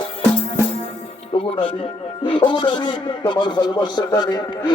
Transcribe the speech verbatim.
তোমার ভালোবাসাটা নেই।